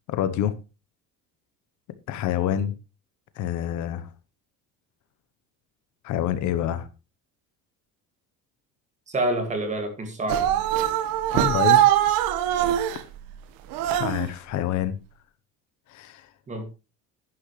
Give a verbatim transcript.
راديو. حيوان. آه حيوان ايه بقى؟ سهلة، خلي بالك مش صعبة. والله مش عارف حيوان.